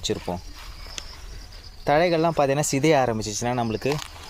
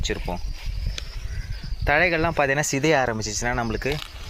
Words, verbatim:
வச்சுருப்போம். தழைகள்லாம் பார்த்திங்கன்னா சிதைய ஆரம்பிச்சிச்சுன்னா நம்மளுக்கு